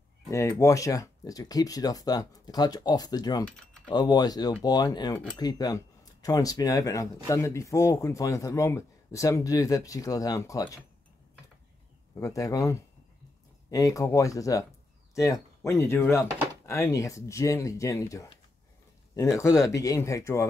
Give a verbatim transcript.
the washer that keeps it off the, the clutch off the drum. Otherwise it'll bind and it will keep um, trying to spin over. And I've done that before, couldn't find anything wrong, but there's something to do with that particular um, clutch. I've got that on. Anti-clockwise does up. Now, when you do it up, only have to gently, gently do it. And because of that big impact drive,